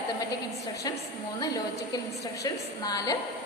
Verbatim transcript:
arithmetic instructions, three logical instructions, four